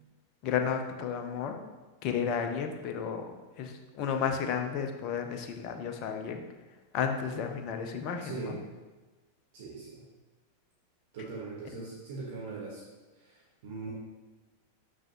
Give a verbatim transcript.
gran acto de amor, querer a alguien, pero es uno más grande es poder decirle adiós a alguien antes de arruinar esa imagen, ¿no? Sí, sí, sí. Totalmente. O sea, siento que una de las